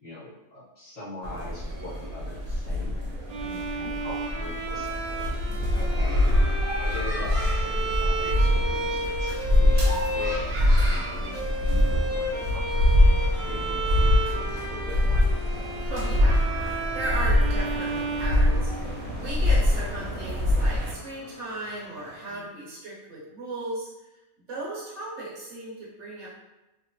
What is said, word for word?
you know, uh, summarize what the other is saying and help group the sentence. Okay. Whether uh, there are definitely patterns. We get stuck on things like screen time or how to be strict with rules. Those topics seem to bring up